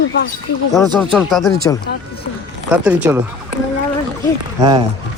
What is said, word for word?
চলো চলো চলো তাড়াতাড়ি চলো তাড়াতাড়ি চলো হ্যাঁ